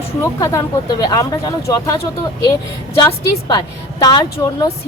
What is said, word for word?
সুরক্ষা দান করতে হবে, আমরা যেন যথাযথ এ জাস্টিস পাই, তার জন্য